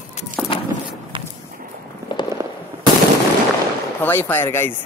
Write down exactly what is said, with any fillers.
हवाई fire guys.